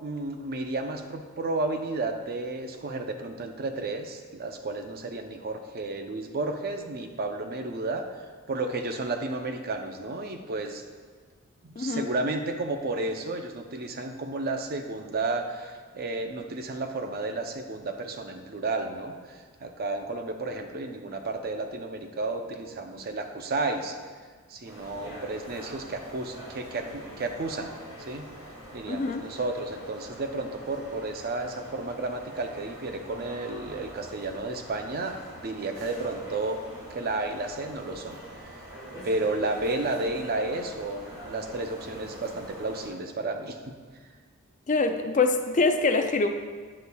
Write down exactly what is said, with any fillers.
me iría más por probabilidad de escoger de pronto entre tres, las cuales no serían ni Jorge Luis Borges ni Pablo Neruda, por lo que ellos son latinoamericanos, ¿no? Y pues uh-huh. seguramente como por eso ellos no utilizan como la segunda, eh, no utilizan la forma de la segunda persona en plural, ¿no? Acá en Colombia, por ejemplo, y en ninguna parte de Latinoamérica utilizamos el acusáis, sino hombres necios que, acus que, que, que acusan, ¿sí? Diríamos uh-huh. nosotros. Entonces de pronto por, por esa, esa forma gramatical que difiere con el, el castellano de España, diría que de pronto que la A y la C no lo son, pero la B, la D y la E son las tres opciones bastante plausibles para mí. Pues tienes que elegir